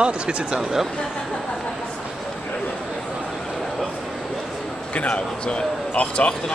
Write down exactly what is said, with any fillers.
Das speziell, ja. Genau, so achtzehnhundertachtundachtzig.